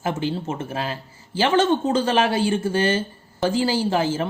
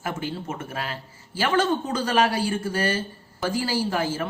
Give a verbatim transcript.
அப்படின்னு போட்டுக்கிறேன். எவ்வளவு கூடுதலாக இருக்குது? பதினைந்தாயிரம்